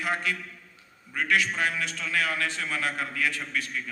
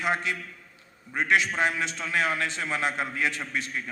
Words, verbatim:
था कि British prime minister ने आने से मना कर दिया छब्बीस के